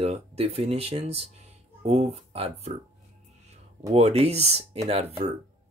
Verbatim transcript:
the definitions of adverb. What is an adverb?